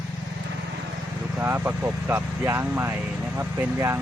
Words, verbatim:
ลูกค้าประกบกับยางใหม่นะครับเป็นยาง